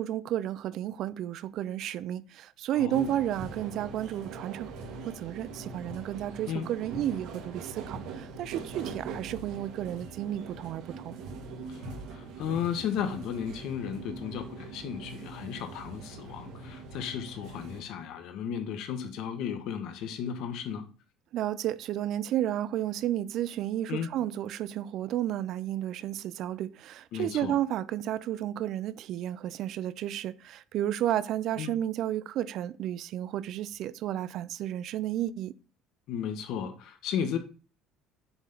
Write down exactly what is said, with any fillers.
注重个人和灵魂，比如说个人使命。所以东方哦，人啊更加关注传承和责任，西方人呢更加追求个嗯，人意义和独立思考。但是具体啊还是会因为个人的经历不同而不同。嗯，现在很多年轻人对宗教不感兴趣，也很少谈论死亡。在世俗环境下呀，人们面对生死焦虑会用哪些新的方式呢？了解，许多年轻人啊会用心理咨询、艺术创嗯，作、社群活动呢来应对生死焦虑。这些方没错。法更加注重个人的体验和现实的知识，比如说啊参加生嗯，命教育课程、旅行或者是写作来反思人生的意义。没错，心理咨